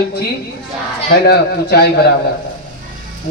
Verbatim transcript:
है ना ऊंचाई बराबर।